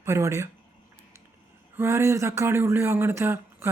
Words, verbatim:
പരിപാടിയാണ്. വേറെ തക്കാളി, ഉള്ളി അങ്ങനത്തെ